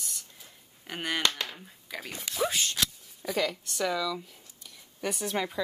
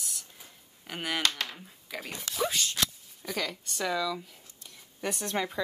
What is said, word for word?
And then um, grab you. Whoosh! Okay, so this is my pro